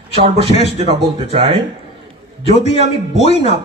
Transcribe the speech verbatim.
সর্বশেষ যেটা বলতে চাই, যদি আমি বই না